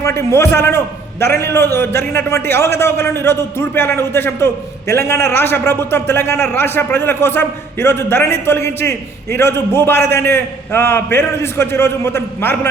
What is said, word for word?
మోసాలను ధరణిలో జరిగినటువంటి అవకతవకలను ఈరోజు తూడిపేయాలనే ఉద్దేశంతో తెలంగాణ రాష్ట్ర ప్రభుత్వం తెలంగాణ రాష్ట్ర ప్రజల కోసం ఈరోజు ధరణి తొలగించి ఈరోజు భూభారతి అనే పేరును తీసుకొచ్చి ఈరోజు మొత్తం మార్పులు